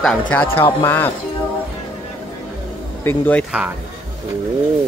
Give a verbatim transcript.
ต่างชาติชอบมากปิ้งด้วยถ่านโอ้